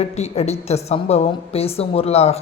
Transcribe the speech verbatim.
பேட்டி அடித்த சம்பவம் பேசும் பொருளாக